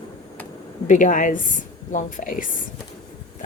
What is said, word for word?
big eyes, long face.